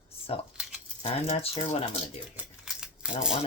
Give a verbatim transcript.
So, I'm not sure what I'm going to do here. I don't want